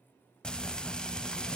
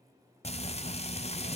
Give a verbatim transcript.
(no speech)